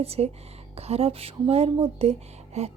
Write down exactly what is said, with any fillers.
হয়েছে খারাপ সময়ের মধ্যে এত